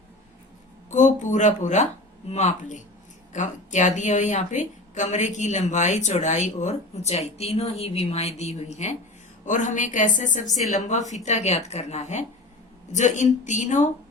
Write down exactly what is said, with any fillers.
को पूरा पूरा माप ले। क्या दिया हुआ यहाँ पे, कमरे की लंबाई, चौड़ाई और ऊंचाई तीनों ही विमाएं दी हुई हैं और हमें कैसे सबसे लंबा फीता ज्ञात करना है जो इन तीनों